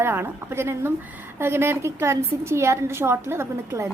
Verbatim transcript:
ാണ്. അപ്പോൾ ഞാൻ എന്നും ഇങ്ങനെ എനിക്ക് ക്ലൻസിങ് ചെയ്യാറുണ്ട് ഷോർട്ടിൽ. നമുക്കൊന്ന് ക്ലൻസ്